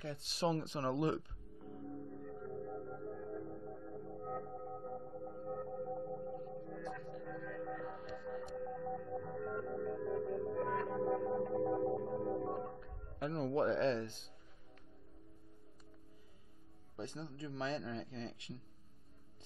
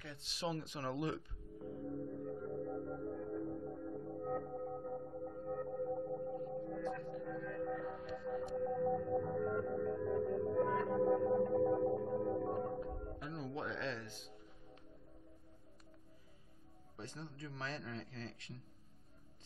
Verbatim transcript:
like a song that's on a loop. I don't know what it is, but it's nothing to do with my internet connection.